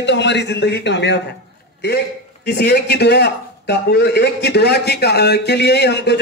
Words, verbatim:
तो हमारी जिंदगी कामयाब है। एक किसी एक की दुआ का, एक की दुआ की का, के लिए ही हमको